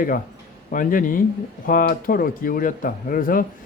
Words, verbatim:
가 완전히 화토로 기울였다. 그래서